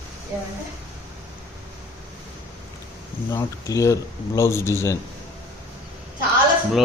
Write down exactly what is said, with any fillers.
not clear blouse design చాలా